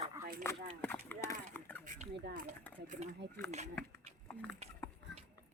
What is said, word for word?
ไปไม่ได้ไม่ได้ไม่ได้ใครจะมาให้กินนะ